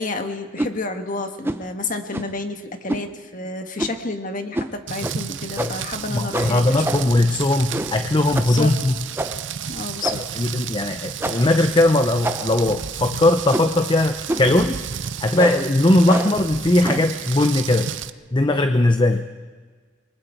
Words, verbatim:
أو بيحبوا يعرضوها في مثلا في المباني، في الأكلات، في, في شكل المباني حتى بتاعتهم وكده. فحابة إن أنا عضلاتهم ولبسهم أكلهم هدومهم. يعني المغرب كده لو لو فكرت تفكر فيها كلون هتبقى اللون الأحمر فيه حاجات بني كده. دي المغرب بالنسبة لي.